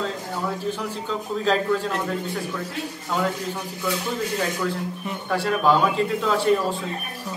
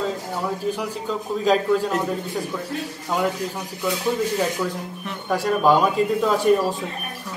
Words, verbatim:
আমাদের টিউশন শিক্ষক খুবই গাইড করেছেন আমাদের, বিশেষ করে আমাদের টিউশন শিক্ষক খুবই বেশি গাইড করেছেন। তাছাড়া বাবা মা কিন্তু তো আছে অবশ্যই।